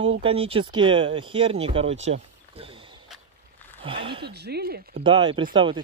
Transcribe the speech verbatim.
Вулканические херни, короче. Они тут жили? Да, и представь, вот